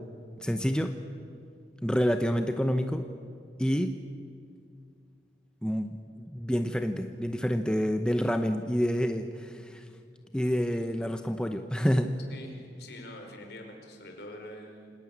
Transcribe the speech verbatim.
sencillo, relativamente económico y bien diferente, bien diferente del ramen y de y del arroz con pollo. Sí, sí, no, definitivamente, sobre todo el,